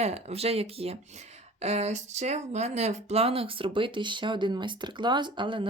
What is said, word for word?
вже як є. Ще в мене в планах зробити ще один майстер-клас, але на